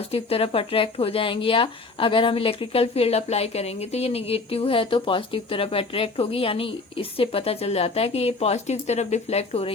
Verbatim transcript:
Positive तरफ attract हो जाएंगी, या अगर हम इलेक्ट्रिकल फील्ड अप्लाई करेंगे तो ये नेगेटिव है तो पॉजिटिव तरफ अट्रैक्ट होगी। यानी इससे पता चल जाता है कि ये पॉजिटिव तरफ डिफ्लेक्ट हो रही